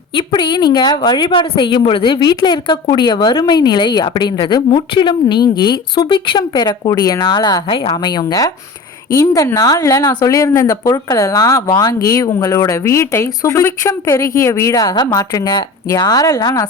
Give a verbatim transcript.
இப்படி நீங்க வழிபாடு செய்யும் பொழுது வீட்டில் இருக்கக்கூடிய வறுமை நிலை அப்படின்றது முற்றிலும் நீங்கி சுபிக்ஷம் பெறக்கூடிய நாளாக அமையுங்க. இந்த நாளில் நான் சொல்லியிருந்த இந்த பொருட்களெல்லாம் வாங்கி உங்களோட வீட்டை சுபிக்ஷம் பெருகிய வீடாக மாற்றுங்க. யாரெல்லாம் நான்